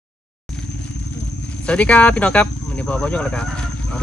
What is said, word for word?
สวัสดีครับพี่น้องครับวันนี้พอพอยกแล้วครับ